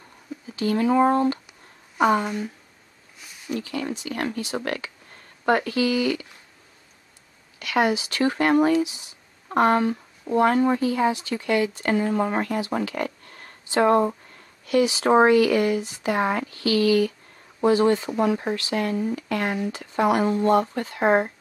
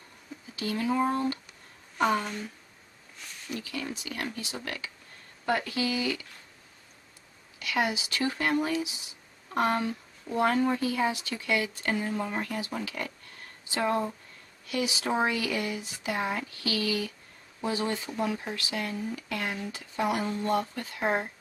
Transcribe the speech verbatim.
the demon world. Um, you can't even see him, he's so big. But he has two families, um, one where he has two kids, and then one where he has one kid. So his story is that he was with one person and fell in love with her,